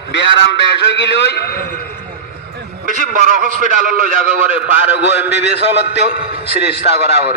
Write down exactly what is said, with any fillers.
বিয়ারাম বেশ হয়ে গেলে ওই বেশি বড় হসপিটাল লই যাবে পারে গো এমবিবিএস হলতেও চিকিৎসা করা